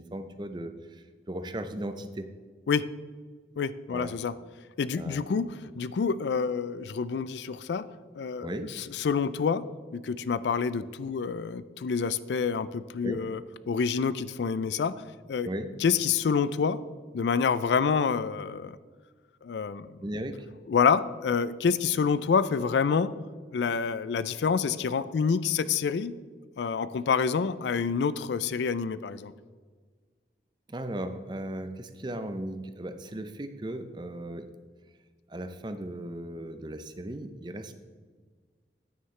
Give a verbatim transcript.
forme, tu vois, de de recherche d'identité. Oui, oui, voilà, Voilà. c'est ça et du du Heu, coup du coup, heu, je rebondis sur ça, heu, oui, s selon toi, vu que tu m'as parlé de tout, heu, tous les aspects un peu plus, oui, heu, originaux qui te font aimer ça, heu, oui, qu'est-ce qui, selon toi, de manière vraiment, heu, hem, générique? voilà, heu, qu'est-ce qui, selon toi, fait vraiment la la différence et ce qui rend unique cette série, heu, en comparaison à une autre série animée, par exemple? Alors, heu, qu'est-ce qui la rend unique? Bah, c'est le fait que, heu, à la fin de de la série, il reste